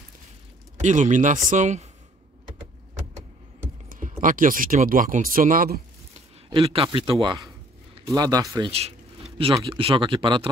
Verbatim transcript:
iluminação. Aqui é o sistema do ar-condicionado. Ele capta o ar lá da frente e joga, joga aqui para trás.